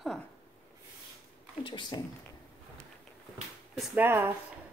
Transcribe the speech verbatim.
Huh. Interesting. This bath